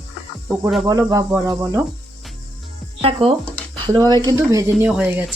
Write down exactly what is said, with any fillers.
পকোড়া বলো বা বড়া বলো। দেখো ভালোভাবে কিন্তু ভেজে নেওয়া হয়ে গেছে।